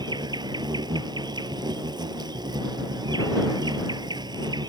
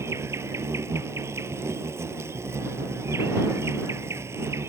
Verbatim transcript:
(no speech)